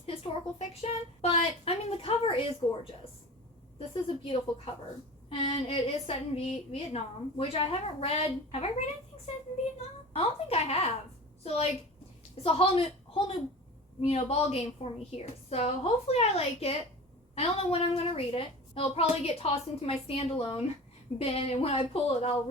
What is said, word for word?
historical fiction, but I mean, the cover is gorgeous. This is a beautiful cover, and it is set in v- Vietnam, which I haven't read. Have I read anything set in Vietnam? I don't think I have. So like, it's a whole new, whole new, you know, ball game for me here. So hopefully I like it. I don't know when I'm gonna read it. It'll probably get tossed into my standalone bin, and when I pull it, I'll